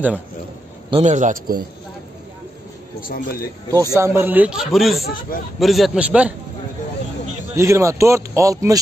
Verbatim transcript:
Nima? Nomerni aytib qo'ying. to'qson birlik to'qson birlik bir yuz bir yuz yetmish bir yigirma to'rt oltmish